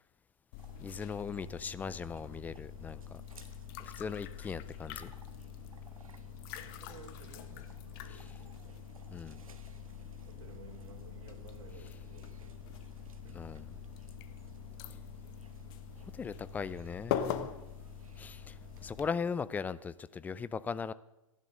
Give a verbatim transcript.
伊豆の海と島々を見れる、なんか普通の一軒家って感じ。うんうん。ホテル高いよね。そこら辺うまくやらんとちょっと旅費バカなら